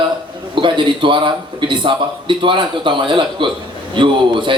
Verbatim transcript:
Bukan jadi tuaran, tapi di Sabah. Di tuaran terutamanya lah, because you saya